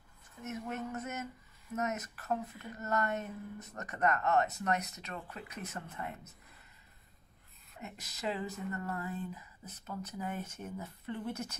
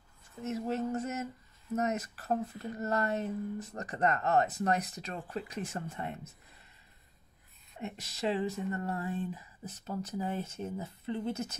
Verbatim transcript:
Put these wings in. Nice confident lines. Look at that. Oh, it's nice to draw quickly sometimes. It shows in the line the spontaneity and the fluidity.